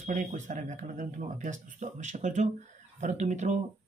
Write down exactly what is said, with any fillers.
पड़े कोई सारा व्याकरण ग्रंथों अभ्यास दोस्तों अवश्य करजो। परंतु मित्रों